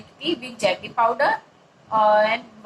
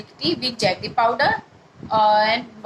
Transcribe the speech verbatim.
tea with jaggery powder uh, and